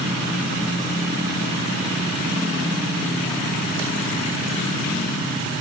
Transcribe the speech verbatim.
(no speech)